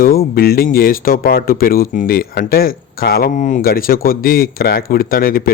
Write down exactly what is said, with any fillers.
Building age తో పాటు పెరుగుతుంది. అంటే కాలం గడిచే కొద్దీ క్రాక్ విడ్త్ అనేది